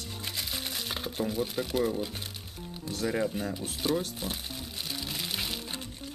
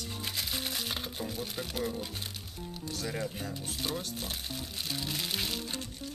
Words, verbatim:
Потом вот такое вот зарядное устройство.